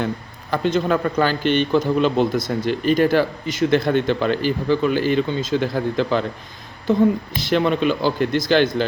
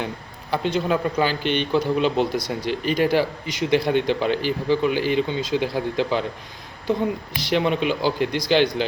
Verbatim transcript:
আপনি যখন আপনার ক্লায়েন্টকে এই কথাগুলো বলতেছেন যে এইটা এটা ইস্যু দেখা দিতে পারে, এইভাবে করলে এইরকম ইস্যু দেখা দিতে পারে, তখন সে মনে করলো okay this guy is like